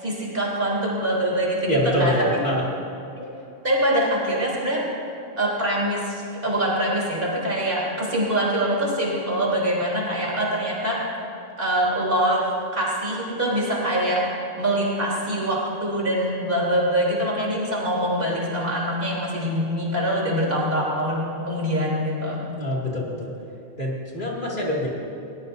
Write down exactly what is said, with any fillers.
fisika kuantum bla bla bla gitu Iya gitu betul kan. betul, Tapi heeh. tapi pada akhirnya sebenarnya uh, premis uh, bukan premis sih, tapi kayak kesimpulan film itu simple bagaimana kayak oh ternyata uh, love kasih itu bisa kayak melintasi waktu dan bla bla bla gitu, makanya dia bisa ngomong balik sama anaknya yang masih di bumi padahal udah bertahun-tahun kemudian gitu. Heeh, betul betul. Dan sebenarnya aku masih ada